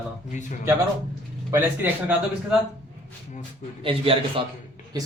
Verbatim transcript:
क्या करो, पहले इसकी रिएक्शन करा दो किसके साथ, एच बी आर के साथ।